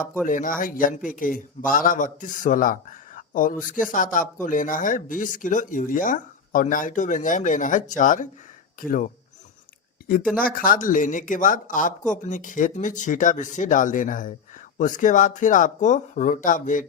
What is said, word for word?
आपको लेना है एन पी के बारह बत्तीस सोलह और उसके साथ आपको लेना है बीस किलो यूरिया और नाइट्रोबेंजाइम लेना है चार किलो। इतना खाद लेने के बाद आपको अपने खेत में छींटा बिस्सी डाल देना है। उसके बाद फिर आपको रोटावेटर